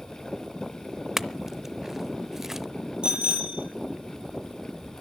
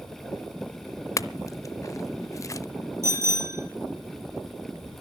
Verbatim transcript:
(no speech)